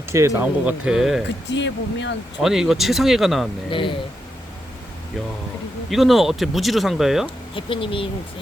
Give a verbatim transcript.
이렇게 음, 나온 것 같아. 그 뒤에 보면 아니 이거 최상해가 나왔네. 네. 야, 이거는 어떻게 무지로 산 거예요? 대표님이